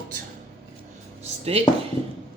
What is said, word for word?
stick.